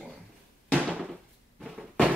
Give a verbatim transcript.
one.